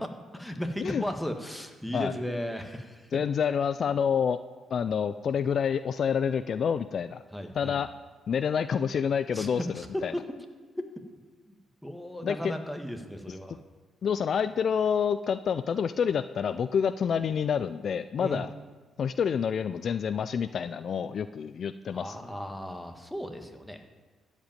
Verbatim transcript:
ナイトパス、いいですね。全然あります。あの、あの、これぐらい抑えられるけど、みたいな。はい、ただ、寝れないかもしれないけど、どうするみたいな。おなかなかいいですね、それは。でもその相手の方も、例えば一人だったら僕が隣になるんで、まだ、その一人で乗るよりも全然マシみたいなのをよく言ってます。ああ、そうですよね。